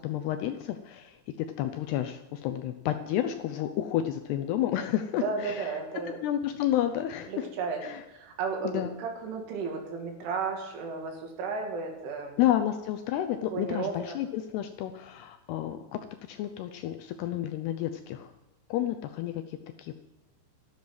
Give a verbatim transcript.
домовладельцев, и где ты там получаешь, условно говоря, поддержку в уходе за твоим домом, Да-да-да, это это прям то, что надо. облегчает. А в Да. э, как внутри, вот метраж э, вас устраивает, э, Да, нас все устраивает, но метраж большой. планировка? Единственное, что э, как-то почему-то очень сэкономили на детских комнатах. Они какие-то такие